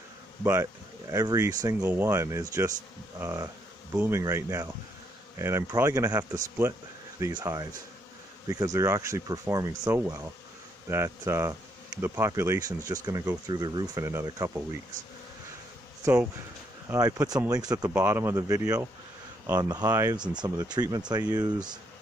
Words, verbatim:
but every single one is just uh, booming right now. And I'm probably going to have to split these hives because they're actually performing so well that uh, the population is just going to go through the roof in another couple weeks. So uh, I put some links at the bottom of the video on the hives and some of the treatments I use.